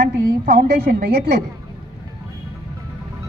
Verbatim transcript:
Foundation వేయట్లేదు.